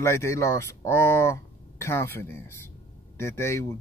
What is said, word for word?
like they lost all confidence that they would